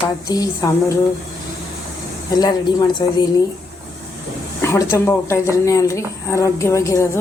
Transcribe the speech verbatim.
ಚಪಾತಿ ಸಾಂಬಾರು ಎಲ್ಲ ರೆಡಿ ಮಾಡ್ತಾಯಿದ್ದೀನಿ. ಹೊಟ್ಟೆ ತುಂಬ ಊಟ ಇದ್ರೇ ಅಲ್ರಿ ಆರೋಗ್ಯವಾಗಿರೋದು.